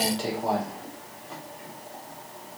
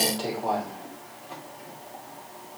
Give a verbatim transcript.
And take one.